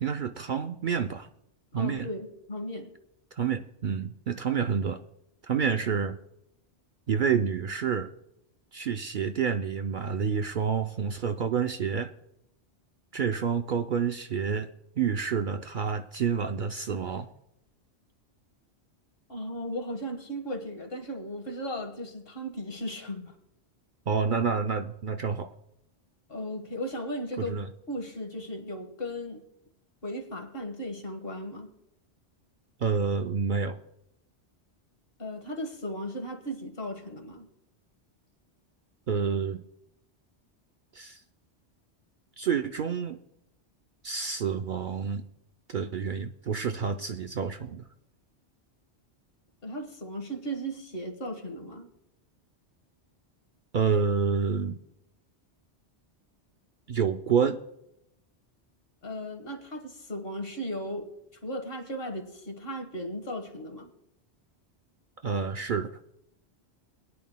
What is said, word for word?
应该是汤面吧？汤面，哦、对，汤面，汤面，嗯，那汤面很短。汤面是一位女士去鞋店里买了一双红色高跟鞋，这双高跟鞋预示了她今晚的死亡。哦，我好像听过这个，但是我不知道就是汤底是什么。哦，那那那那正好，OK，我想问这个不知道。故事就是有跟违法犯罪相关吗？呃，没有，呃，他的死亡是他自己造成的吗？呃，最终死亡的原因不是她自己造成的。呃他的死亡是这只鞋造成的吗？呃，有关，呃，那他的死亡是由除了他之外的其他人造成的吗？呃，是的，